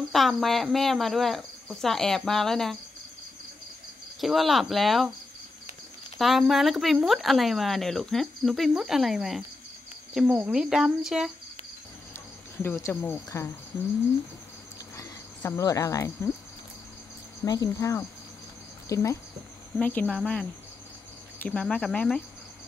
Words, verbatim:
ตามแม่แม่มาด้วยอุตส่าห์แอบมาแล้วนะคิดว่าหลับแล้วตามมาแล้วก็ไปมุดอะไรมาเนี่ยลูกฮะหนูไปมุดอะไรมาจมูกนี่ดำใช่ดูจมูกค่ะสำรวจอะไรแม่กินข้าวกินไหมแม่กินมาม่ากินมาม่ากับแม่ไหม